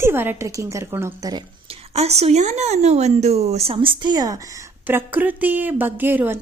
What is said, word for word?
ಪ್ರತಿ ವಾರ ಟ್ರೆಕ್ಕಿಂಗ್ ಕರ್ಕೊಂಡು ಹೋಗ್ತಾರೆ. ಆ ಸುಯಾನ ಅನ್ನೋ ಒಂದು ಸಂಸ್ಥೆಯ ಪ್ರಕೃತಿ ಬಗ್ಗೆ ಇರುವಂಥ